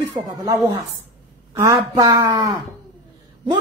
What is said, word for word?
for Babalawo house. Abba.